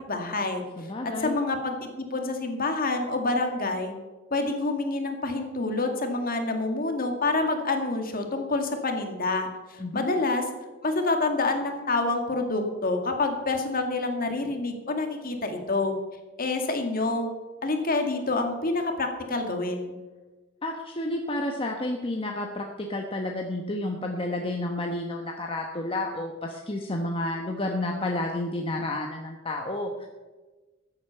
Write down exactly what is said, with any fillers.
bahay. At sa Sabagay. mga pagtitipon sa simbahan o barangay, pwedeng humingi ng pahintulot sa mga namumuno para mag-anunsyo tungkol sa paninda. Mhm. Madalas, mas natatandaan ng tawang produkto kapag personal nilang naririnig o nakikita ito. Eh sa inyo, alin kaya dito ang pinaka-practical gawin? Actually, para sa akin pinaka-praktikal talaga dito yung paglalagay ng malinaw na karatula o paskil sa mga lugar na palaging dinaraanan ng tao.